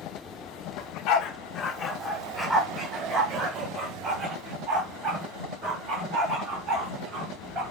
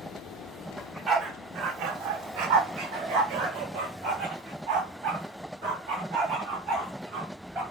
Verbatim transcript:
(no speech)